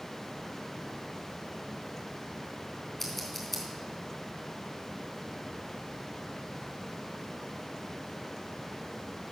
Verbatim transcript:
(no speech)